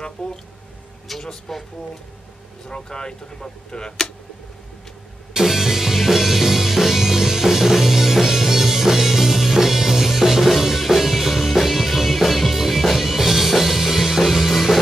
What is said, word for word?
rapu, dużo z popu, z rocka i to chyba tyle.